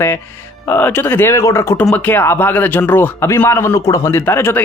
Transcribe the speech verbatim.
ಜೊತೆಗೆ ದೇವೇಗೌಡರ ಕುಟುಂಬಕ್ಕೆ ಆ ಭಾಗದ ಜನರು ಅಭಿಮಾನವನ್ನು ಕೂಡ ಹೊಂದಿದ್ದಾರೆ. ಜೊತೆಗೆ